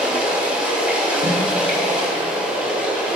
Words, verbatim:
(no speech)